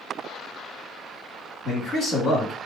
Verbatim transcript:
When Chris awoke,